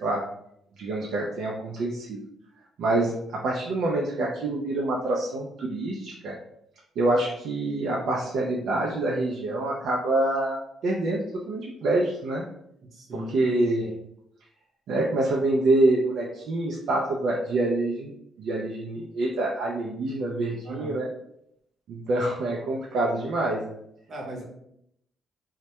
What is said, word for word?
claro, digamos que tem acontecido. Mas a partir do momento que aquilo vira uma atração turística, eu acho que a parcialidade da região acaba perdendo totalmente o crédito, né? Sim, Porque, né, começa a vender bonequinho, estátua do de alienígena, de alienígena, eita, alienígena verdinho, aham. né? Então é complicado demais, né? Ah, mas